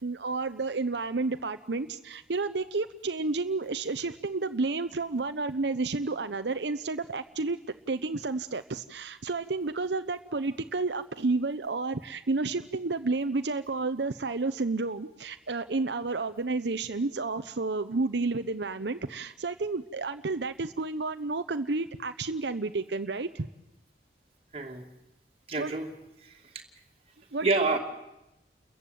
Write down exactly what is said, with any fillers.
or the environment departments, you know, they keep changing sh- shifting the blame from one organization to another instead of actually t- taking some steps. So I think because of that political upheaval, or you know, shifting the blame, which I call the silo syndrome, uh, in our organizations of uh, who deal with environment. So I think until that is going on, no concrete action can be taken, right? Hmm. Yeah, what true. what do you think? Yeah,